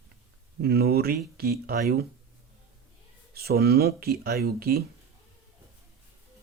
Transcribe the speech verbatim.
नूरी की आयु सोनू की आयु की